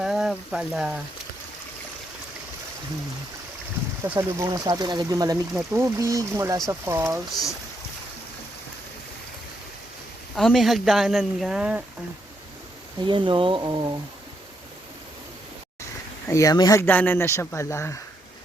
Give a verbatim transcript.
Ah, pala. Hmm. Sasalubong na sa atin agad yung malamig na tubig mula sa falls. Ah, may hagdanan nga. Ah, ayan o. Oh, oh. Ayan, may hagdanan na siya pala.